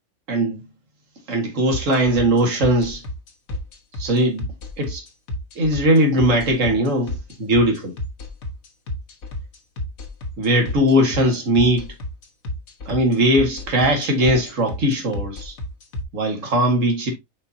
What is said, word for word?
and and the coastlines and oceans. So it, it's it's really dramatic and you know beautiful, where two oceans meet. I mean, waves crash against rocky shores, while calm beaches